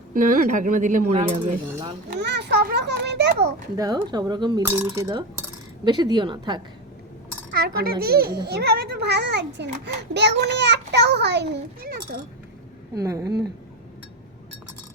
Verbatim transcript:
না না ঢাকনা দিলে মরে যাবে। না সব রকমই দেব। দাও সব রকম মিলিয়ে মিশিয়ে দাও, বেশি দিও না, থাক। আর কটা দিই? এভাবে তো ভালো লাগছে না, বেগুনি একটাও হয়নি না তো। না না